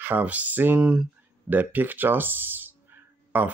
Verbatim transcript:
have seen the pictures of